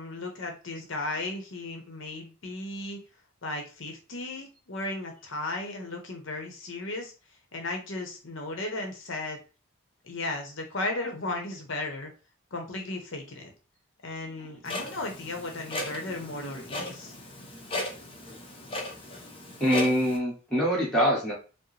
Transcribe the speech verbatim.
Look at this guy. He may be like fifty, wearing a tie and looking very serious. And I just noted and said, yes, the quieter one is better. Completely faking it. And I have no idea what an inverter motor is. Mm, nobody does. No.